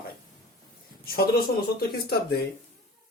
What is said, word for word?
হয়। সতেরোশো উনসত্তর খ্রিস্টাব্দে